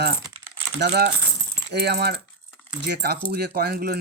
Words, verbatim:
দাদা এই আমার যে কাকু যে কয়েনগুলো